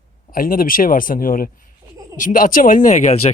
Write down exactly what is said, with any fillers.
Alina da bir şey var sanıyor. Şimdi atacağım, Alina'ya gelecek.